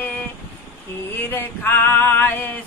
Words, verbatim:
खीर खाए